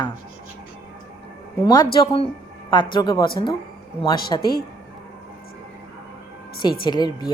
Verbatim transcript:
উমার যখন পাত্রকে পছন্দ, উমার সাথেই সেই ছেলের বিয়ে